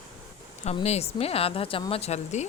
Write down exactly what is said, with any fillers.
हमने इसमें आधा चम्मच हल्दी